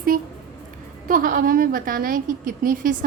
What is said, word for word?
सी। तो अब हमें बताना है कि कितनी फ़ीस